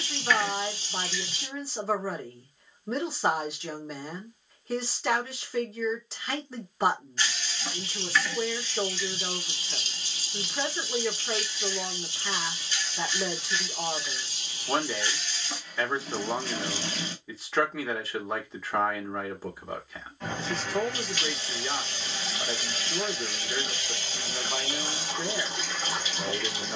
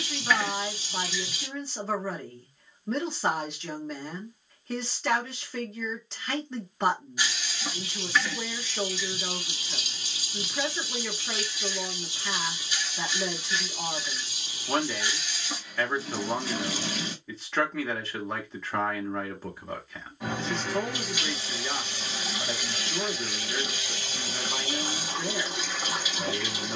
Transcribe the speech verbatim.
revived by the appearance of a ruddy, middle-sized young man, his stoutish figure tightly buttoned into a square-shouldered overcoat, who presently approached along the path that led to the arbor. One day, ever so long ago, it struck me that I should like to try and write a book about cats. This is told as a great curiosity, but I can assure the reader that such things are by no means rare. I didn't know